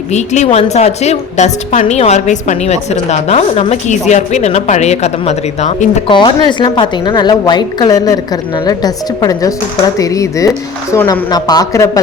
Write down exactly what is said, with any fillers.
Weekly once ஆச்சு dust பண்ணி organise பண்ணி வச்சிருந்தா தான் நமக்கு ஈஸியாக இருக்கும். இல்லைன்னா பழைய கதை மாதிரி தான். இந்த கார்னர்ஸ்லாம் பார்த்தீங்கன்னா நல்லா ஒயிட் கலரில் இருக்கிறதுனால டஸ்ட் படிஞ்சால் சூப்பராக தெரியுது. ஸோ நம் நான் பார்க்குறப்ப